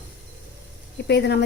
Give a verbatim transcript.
இப்போ இதை நம்ம